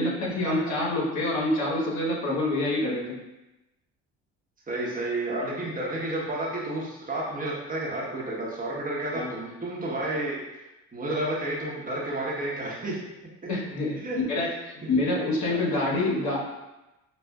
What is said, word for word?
लगता है कि हम चार लोग थे और हम चारों सबसे ज्यादा प्रबल भैया ही डरे थे। सही सही। और लेकिन डरने की जब बात आती है तो उस रात मुझे लगता है कि हर कोई डर गया था, सौरभ भी डर गया था, हाँ। तुम तुम तो भाई मुझे लग रहा था कहीं तुम डर के मारे कहीं गाड़ी। मेरा मेरा उस टाइम पे गाड़ी गा,